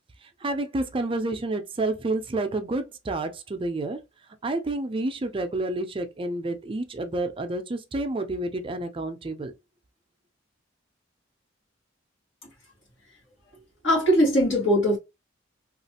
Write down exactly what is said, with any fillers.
Having this conversation itself feels like a good start to the year. I think we should regularly check in with each other, other to stay motivated and accountable. After listening to both of